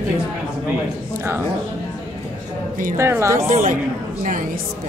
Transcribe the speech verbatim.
Oh. You know, they're, they're, they're like nice, but